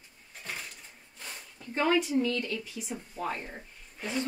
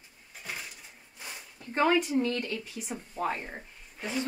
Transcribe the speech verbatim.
You're going to need a piece of wire. This is